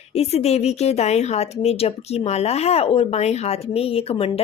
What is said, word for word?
इस देवी के दाएं हाथ में जप की माला है और बाएं हाथ में ये कमंडल